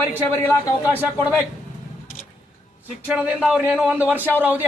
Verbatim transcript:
ಪರೀಕ್ಷೆ ಬರೆಯಲಾಕ ಅವಕಾಶ ಕೊಡಬೇಕು. ಶಿಕ್ಷಣದಿಂದ ಅವ್ರನ್ನೇನೋ ಒಂದು ವರ್ಷ ಅವ್ರ ಅವಧಿ